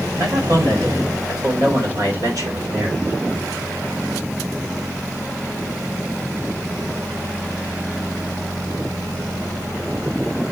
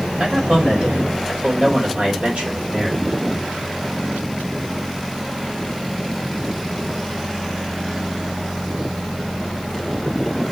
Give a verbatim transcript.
I got bummed I didn't. I pulled no one of my adventure with Mary.